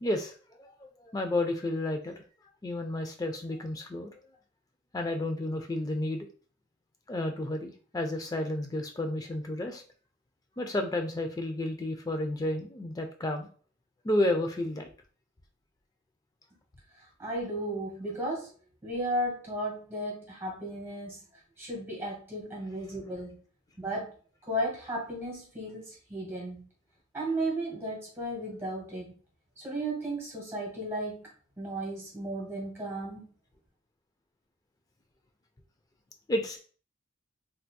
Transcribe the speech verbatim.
Yes, my body feels lighter. Even my steps become slower, and I don't, you know, feel the need uh, to hurry, as if silence gives permission to rest. But sometimes I feel guilty for enjoying that calm. Do you ever feel that? I do because we are taught that happiness should be active and visible, but quiet happiness feels hidden, and maybe that's why we doubt it. So, do you think society like noise more than calm? It's